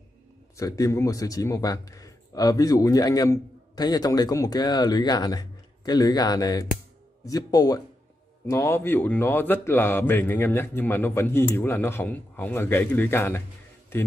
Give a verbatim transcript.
Sợi tim có một sợi chỉ màu vàng. À, ví dụ như anh em thấy ở trong đây có một cái lưới gà này, cái lưới gà này Zippo ấy, nó ví dụ nó rất là bền anh em nhé, nhưng mà nó vẫn hy hữu là nó hỏng hỏng là gãy cái lưới gà này.